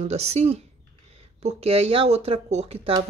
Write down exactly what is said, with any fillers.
assim, porque aí a outra cor que tava